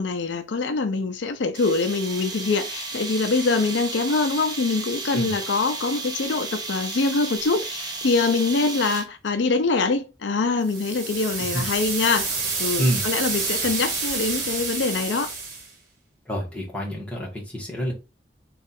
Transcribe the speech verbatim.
Này là có lẽ là mình sẽ phải thử để mình mình thực hiện. Tại vì là bây giờ mình đang kém hơn, đúng không? Thì mình cũng cần Ừm. là có có một cái chế độ tập, ờ, riêng hơn một chút. Thì, ờ, mình nên là, à, đi đánh lẻ đi. À, mình thấy là cái điều này là hay nha. Ừ, Ừm. có lẽ là mình sẽ cân nhắc đến cái vấn đề này đó. Rồi, thì qua những, gọi là, cái chia sẻ rất là